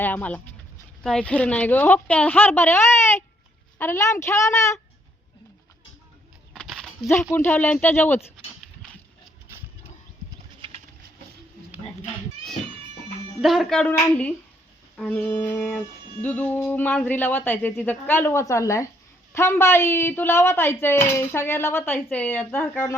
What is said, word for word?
आम्हाला काय खरं नाही ग. हो हरभरे ओय अरे लांब खेळा ना. झाकून ठेवलंय त्याच्यावरच. धार काढून आणली आणि दुधू मांजरीला वाटायचंय. तिचं कालवा चाललाय. थांबाई तुला वाटायचंय सगळ्याला वाटायचंय. धार काढून